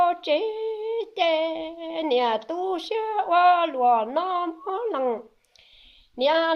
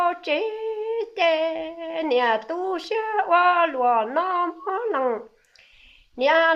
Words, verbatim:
chế tê nhà tu xe qua lúa nó mỏ lằng nhà